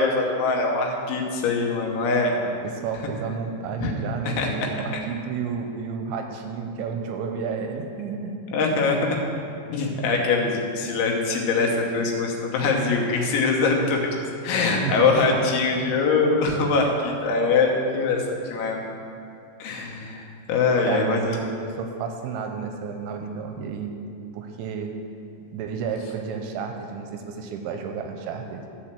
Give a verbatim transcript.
Mano, Marquito isso aí, mano, é? O pessoal fez a montagem já, né? O Marquito e o, e o Ratinho, que é o Joe e a Ellie. É aquela, se, se The Last of Us fosse no Brasil, quem seriam os atores? Aí o Ratinho, o Marquito, a Ellie, engraçado demais. Ai, ai, mas eu sou fascinado nessa Naughty Dog aí, porque desde a época de Uncharted, não sei se você chegou a jogar Uncharted.